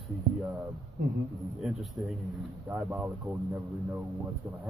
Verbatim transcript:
He, uh, mm-hmm. he's interesting and he's diabolical, and you never really know what's going to happen.